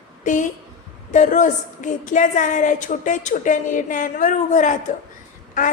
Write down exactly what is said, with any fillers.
ते दररोज घेतल्या जाणाऱ्या छोट्या छोट्या निर्णयांवर उभं राहतं.